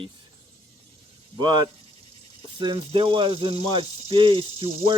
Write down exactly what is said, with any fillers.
But since there wasn't much space to work